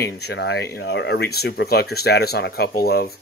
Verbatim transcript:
and I, you know, I reached super collector status on a couple of